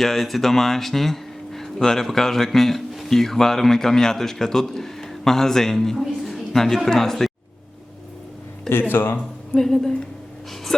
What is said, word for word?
Яйці домашні. Зараз покажу, як ми їх варимо, яка м'яточка. Тут магазинні. Нам дід приносить яйцо. Виглядає.